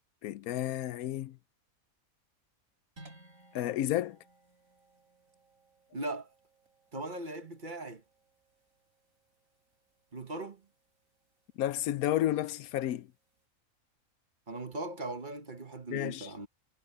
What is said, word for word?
بتاعي آه ايزاك. لا. طب انا اللعيب بتاعي لوتارو. نفس الدوري ونفس الفريق. انا متوقع والله ان انت هتجيب حد من الانتر ماشي. عامة.